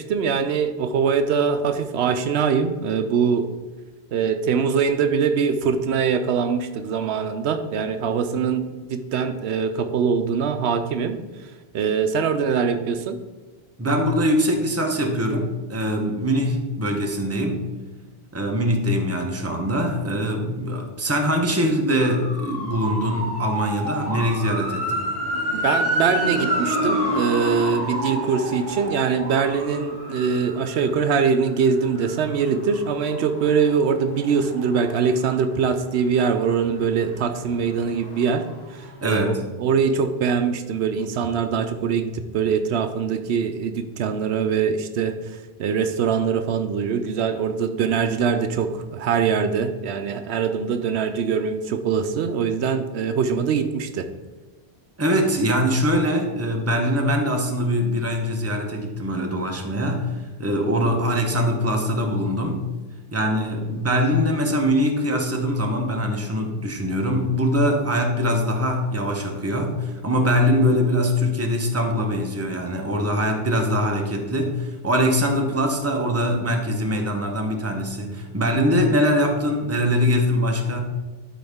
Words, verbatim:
Gittim yani o havaya da hafif aşinayım. Ee, bu e, Temmuz ayında bile bir fırtınaya yakalanmıştık zamanında. Yani havasının cidden e, kapalı olduğuna hakimim. Ee, sen orada neler yapıyorsun? Ben burada yüksek lisans yapıyorum. Ee, Münih bölgesindeyim. Ee, Münih'teyim yani şu anda. Ee, sen hangi şehirde bulundun Almanya'da? Nereyi ziyaret ettin? Ben Berlin'e gitmiştim e, bir dil kursu için. Yani Berlin'in e, aşağı yukarı her yerini gezdim desem yeridir. Ama en çok böyle bir orada biliyorsundur belki Alexanderplatz diye bir yer var. Oranın böyle Taksim Meydanı gibi bir yer. E, Evet. orayı çok beğenmiştim. Böyle insanlar daha çok oraya gidip böyle etrafındaki e, dükkanlara ve işte e, restoranlara falan oluyor. Güzel. Orada dönerciler de çok her yerde. Yani her adımda dönerci görmemiz çok olası. O yüzden e, hoşuma da gitmişti. Evet, yani şöyle, e, Berlin'e ben de aslında bir, bir ay önce ziyarete gittim öyle dolaşmaya. E, orada Alexanderplatz'ta da bulundum. Yani Berlin'le mesela Münih'i kıyasladığım zaman ben hani şunu düşünüyorum. Burada hayat biraz daha yavaş akıyor. Ama Berlin böyle biraz Türkiye'de İstanbul'a benziyor yani. Orada hayat biraz daha hareketli. O Alexanderplatz da orada merkezi meydanlardan bir tanesi. Berlin'de neler yaptın? Nereleri gezdin başka?